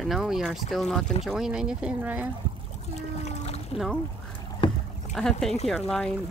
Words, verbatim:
No, you are still not enjoying anything, Raya? No. No? I think you're lying.